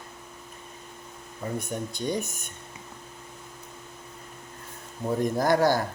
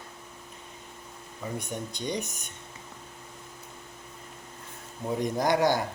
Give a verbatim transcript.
parmesan cheese, morinara,